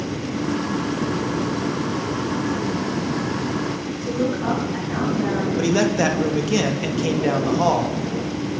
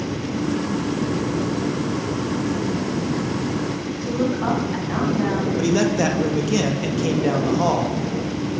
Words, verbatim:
To look up and not down. But he left that room again and came down the hall.